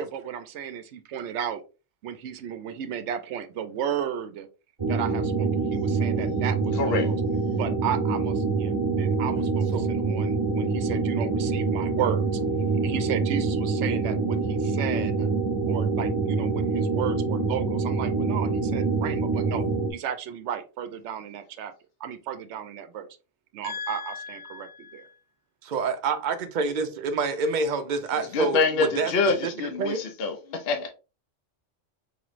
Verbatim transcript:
But what I'm saying is he pointed out when he's when he made that point, the word that I have spoken, he was saying that that was correct. But I, I must, yeah, then I was focusing on when he said, you don't receive my words. And he said Jesus was saying that what he said, or like, you know, when his words were logos. I'm like, well, no, he said rhema, but no, he's actually right. Further down in that chapter, I mean, further down in that verse. No, I, I stand corrected there. So I, I I could tell you this. It might it may help this. I, it's a good so thing that the judges didn't miss it though.